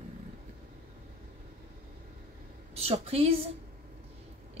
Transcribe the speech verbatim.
surprise.